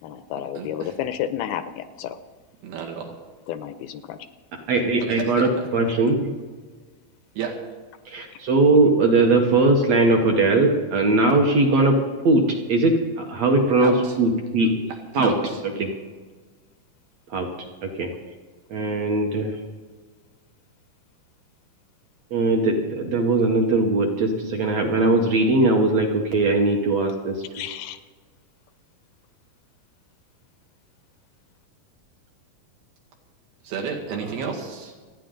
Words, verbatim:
And I thought I would be able to finish it, and I haven't yet, so not at all. There might be some crunching. I, I, I got a question. Yeah. So the, the first line of Adele, uh, now she gonna pout. Is it how it pronounced pout? P pout. Okay. Pout. Okay. And uh, th there was another word. Just a second. I, when I was reading, I was like, okay, I need to ask this. Is that it? Anything else?